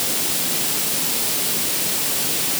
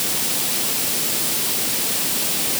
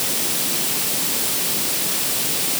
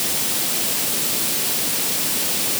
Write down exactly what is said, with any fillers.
(no speech)